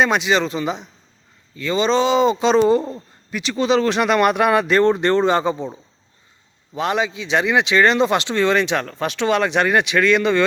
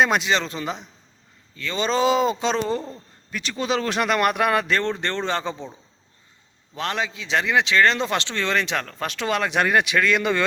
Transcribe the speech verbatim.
మంచి జరుగుతుందా? ఎవరో ఒకరు పిచ్చి కూతలు కూసినంత మాత్రాన దేవుడు దేవుడు కాకపోడు. వాళ్ళకి జరిగిన చెడు ఏందో ఫస్ట్ వివరించాలి. ఫస్ట్ వాళ్ళకి జరిగిన చెడు ఏందో